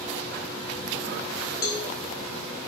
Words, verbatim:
(no speech)